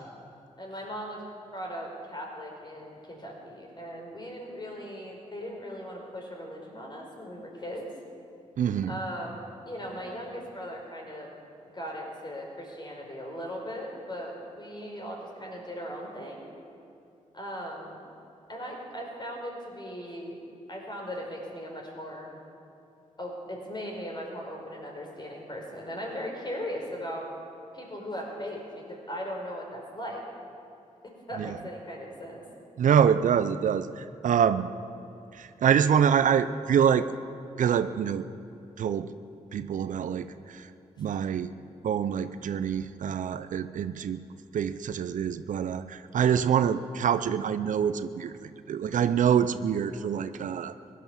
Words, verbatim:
And my mom was brought up Catholic in Kentucky, and we didn't really, they didn't really want to push a religion on us when we were kids. Mm-hmm. Um, you know, my youngest brother kind of got into Christianity a little bit, but we all just kind of did our own thing. Um, and I, I found it to be, I found that it makes me a much more, oh, it's made me a much more open and understanding person. And I'm very curious about people who have faith because I don't know what that's like. If that yeah. makes any kind of sense. No, it does. It does. Um, I just want to. I, I feel like because I, you know, told people about like my own like journey uh, into faith, such as it is. But uh, I just want to couch it. I know it's a weird thing to do. Like I know it's weird for like. Uh,